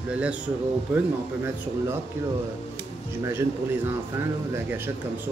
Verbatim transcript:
Je le laisse sur open, mais on peut mettre sur lock, j'imagine pour les enfants, là, la gâchette comme ça.